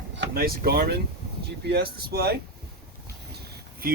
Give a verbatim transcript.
Nice Garmin G P S display.